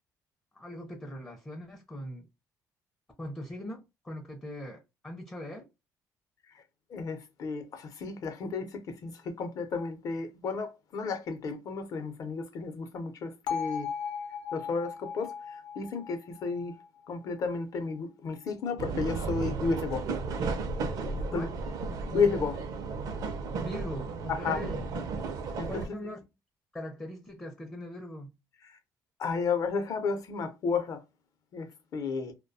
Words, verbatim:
algo que te relaciones con, con tu signo, con lo que te han dicho de él. Este, o sea, sí, la gente dice que sí, soy completamente, bueno, no la gente, unos de mis amigos que les gusta mucho este, los horóscopos, dicen que sí soy completamente mi, mi signo porque yo soy Virgo. ¿Cuál? Virgo. Virgo, ok. Ajá. ¿Cuáles Entonces, son las características que tiene Virgo? ay, a ver, deja ver si me acuerdo. Este,